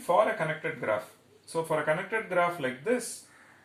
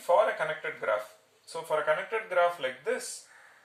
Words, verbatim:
for a connected graph. So for a connected graph like this,